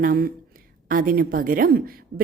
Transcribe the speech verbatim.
അതിനു പകരം